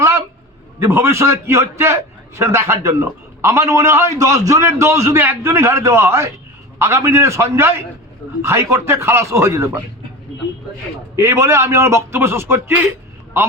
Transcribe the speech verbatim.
যে ভবিষ্যতে কি হচ্ছে সেটা দেখার জন্য। আমার মনে হয় দশ জনের দোষ যদি একজনই ঘাড়ে দেওয়া হয়, আগামী দিনে সঞ্জয় হাইকোর্টে খালাসও হয়ে যেতে পারে। এই বলে আমি আমার বক্তব্য শেষ করছি।